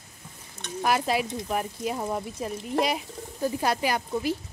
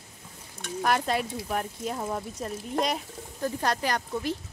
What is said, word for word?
बाहर साइड धूप आ रखी है, हवा भी चल रही है, तो दिखाते हैं आपको भी।